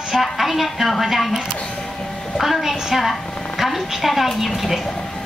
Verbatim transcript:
車ありがとうございます。この電車は上北台行きです。